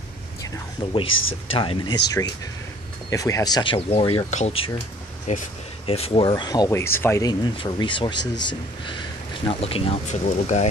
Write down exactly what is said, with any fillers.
you know, the wastes of time and history. If we have such a warrior culture, if if we're always fighting for resources and not looking out for the little guy.